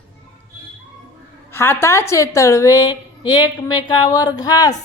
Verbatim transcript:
हाताचे तळवे एकमेकावर घास.